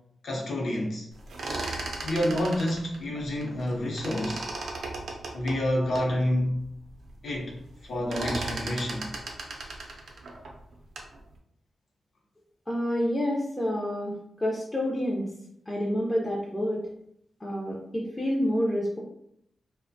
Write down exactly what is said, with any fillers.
custodians. We are not just using a resource, we are gardening it for the next generation. Uh, yes, uh, custodians. I remember that word. Uh, it feels more responsible